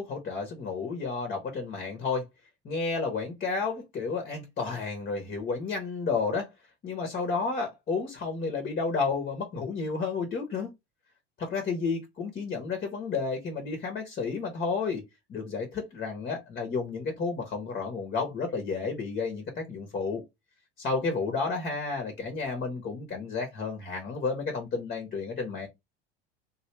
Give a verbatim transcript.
hỗ trợ giấc ngủ do đọc ở trên mạng thôi. Nghe là quảng cáo cái kiểu an toàn rồi hiệu quả nhanh đồ đó, nhưng mà sau đó á, uống xong thì lại bị đau đầu và mất ngủ nhiều hơn hồi trước nữa. Thật ra thì gì cũng chỉ nhận ra cái vấn đề khi mà đi khám bác sĩ mà thôi. Được giải thích rằng á, là dùng những cái thuốc mà không có rõ nguồn gốc rất là dễ bị gây những cái tác dụng phụ. Sau cái vụ đó đó ha, là cả nhà mình cũng cảnh giác hơn hẳn với mấy cái thông tin lan truyền ở trên mạng.